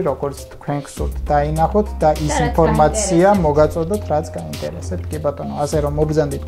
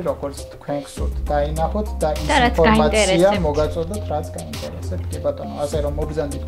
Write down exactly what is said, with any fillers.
როგორც თქვენ გსურთ დაინახოთ და ის ინფორმაცია მოგაწოდოთ, რაც გაინტერესებთ. კი ბატონო, ასე რომ მოგზავნით